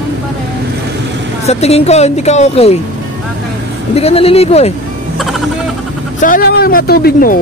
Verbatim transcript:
Sa tingin ko, hindi ka okay. Bakit? Hindi ka naliligo eh. Hindi. Saan naman yung mga tubig mo?